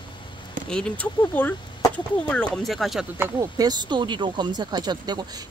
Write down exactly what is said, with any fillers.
이름 초코볼, 초코볼로 검색하셔도 되고 베스토리로 검색하셔도 되고